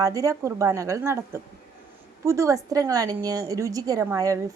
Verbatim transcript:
ആതിര കുർബാനകൾ നടത്തും. പുതുവസ്ത്രങ്ങൾ അണിഞ്ഞ് രുചികരമായ